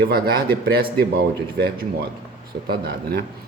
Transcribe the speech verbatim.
Devagar, depressa e debalde, advérbio de modo. Isso está dado, né?